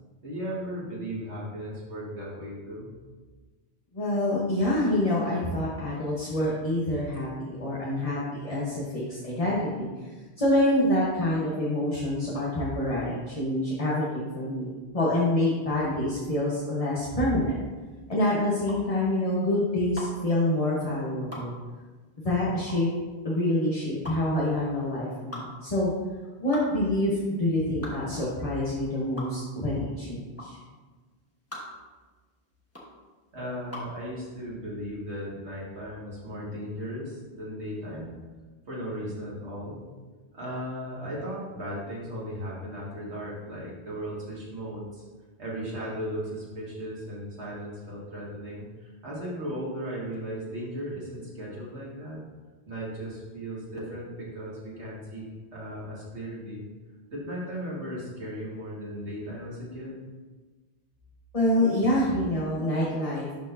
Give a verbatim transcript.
Do you ever believe happiness work that way too? Well, yeah, you know, I thought adults were either happy or unhappy as a fixed identity. So learning that kind of emotions are temporary changed everything for me. Well, and made bad days feels less permanent. And at the same time, you know, good days feel more valuable. That shape really shaped how I handle life now. So what belief do you think that surprised you the most when it changed? Uh, I used to believe that nighttime was more dangerous than daytime for no reason at all. Uh, I thought bad things only happen after dark, like the world switched modes. Every shadow looked suspicious and silence felt threatening. As I grew older, I realized danger isn't scheduled like that. Night just feels different because we can't see uh, as clearly. Did nighttime ever scare you more than daytime as a kid? Well, yeah, you know, nightlife